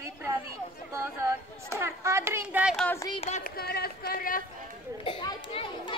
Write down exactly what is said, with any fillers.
Výpravy, pozor, štart, Adrian, daj ožívať, skoro, skoro.